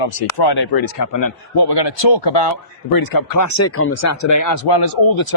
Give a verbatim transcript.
Obviously, Friday Breeders' Cup, and then what we're going to talk about, the Breeders' Cup Classic on the Saturday, as well as all the